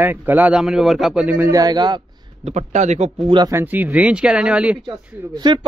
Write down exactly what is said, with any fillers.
गला दामन में वर्क आपको मिल जाएगा। दुपट्टा देखो पूरा फैंसी। रेंज क्या रहने वाली है? सिर्फ